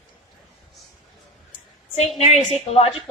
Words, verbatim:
Saint Mary's Ecological